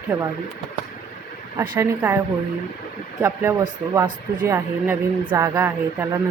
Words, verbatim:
ठेवावी. अशाने काय होईल की आपल्या वस्तू वास्तू जी आहे, नवीन जागा आहे त्याला